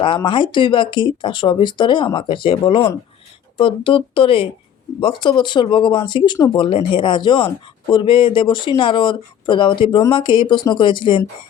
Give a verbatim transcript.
তা মাহাত্ম্যই বা কী তা সবিস্তরে আমাকে সে বলুন। প্রত্যুত্তরে ভক্তবৎসল ভগবান শ্রীকৃষ্ণ বললেন, হে রাজন, পূর্বে দেবর্ষি নারদ প্রজাপতি ব্রহ্মাকে এই প্রশ্ন করেছিলেন